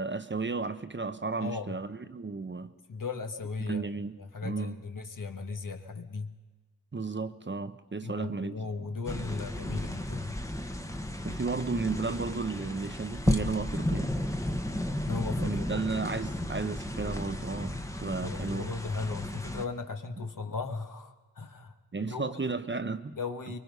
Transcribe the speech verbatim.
آسيوية، وعلى فكرة أسعارها مش تبقى اه، غالية و- في الدول ومكان الآسيوية، جميل. حاجات زي مم. إندونيسيا، ماليزيا، الحاجات دي. بالظبط، اه كنت لسه أقول لك ماليزيا. و- ودول أمريكا. وفي برضه من البلاد برضه اللي اللي شدتني جنوب أفريقيا. جنوب من ده أفريقيا. اللي أنا عايز عايز أسافرها برضه، اه جنوب تبقى أفريقيا حلوة. برضه حلوة، بس الفكرة بقى إنك عشان توصل لها يعني مسافة جو طويلة فعلا. جوي